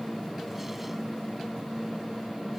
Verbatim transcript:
(no speech)